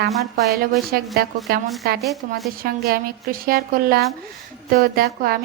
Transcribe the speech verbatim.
আমার পয়লা বৈশাখ দেখো কেমন কাটে তোমাদের সঙ্গে আমি একটু শেয়ার করলাম। তো দেখো আমি